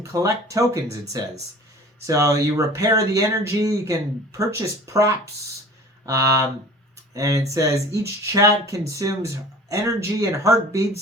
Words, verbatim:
collect tokens, it says. So you repair the energy, you can purchase props, um, and it says each chat consumes energy and heartbeats